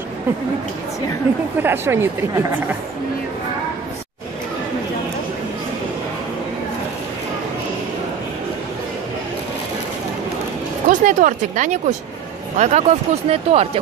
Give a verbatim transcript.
Хорошо, не третий. Вкусный тортик, да, Никусь? Ой, какой вкусный тортик.